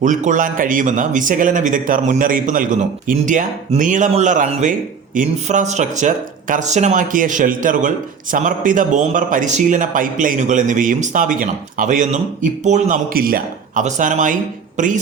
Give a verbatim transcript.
ഉൾക്കൊള്ളാൻ കഴിയുമെന്ന് വിശകലന വിദഗ്ധർ മുന്നറിയിപ്പ് നൽകുന്നു. ഇന്ത്യ നീളമുള്ള റൺവേ, ഇൻഫ്രാസ്ട്രക്ചർ, കർശനമാക്കിയ ഷെൽട്ടറുകൾ, സമർപ്പിത ബോംബർ പരിശീലന പൈപ്പ് ലൈനുകൾ എന്നിവയും സ്ഥാപിക്കണം. അവയൊന്നും ഇപ്പോൾ നമുക്കില്ല. അവസാനമായി പ്രീ